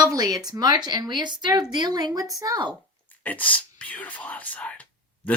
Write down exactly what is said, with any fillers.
Lovely, it's March and we are still dealing with snow. It's beautiful outside.